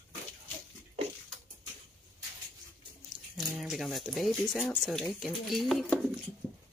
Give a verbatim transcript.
And we're going to let the babies out so they can eat.